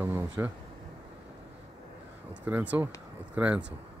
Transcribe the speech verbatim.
Ciągną się. Odkręcą? Odkręcą.